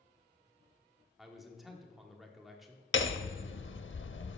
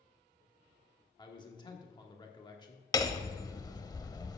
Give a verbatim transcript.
I was intent upon the recollection.